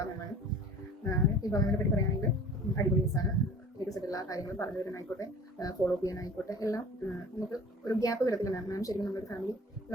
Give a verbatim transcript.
സമയമാണ്. ഈ ഭവനങ്ങളെ പറ്റി പറയുകയാണെങ്കിൽ അടിപൊളി ആണ്. ഏത് സെറ്റ് എല്ലാ കാര്യങ്ങളും പറഞ്ഞു തരാനായിക്കോട്ടെ, ഫോളോ ചെയ്യാനായിക്കോട്ടെ, എല്ലാം നമുക്ക് ഒരു ഗ്യാപ്പ് വരത്തില്ല മാം. മാം ശരിക്കും നമ്മുടെ ഫാമിലി